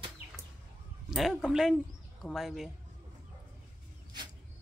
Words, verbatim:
Ayo, komplain. Kumain dia.